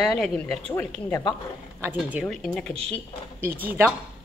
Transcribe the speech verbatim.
هذه ما درتو، ولكن دابا غادي نديرو لان كتجي لذيذه